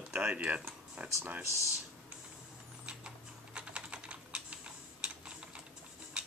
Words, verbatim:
Died yet. That's nice.